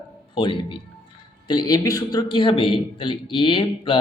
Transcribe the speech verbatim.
Four A B. তাহলে A B সূত্র কী হবে? তাহলে এ প্লাস